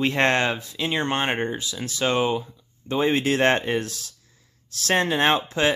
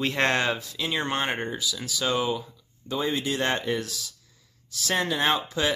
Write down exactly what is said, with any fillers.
we have in-ear monitors, and so the way we do that is send an output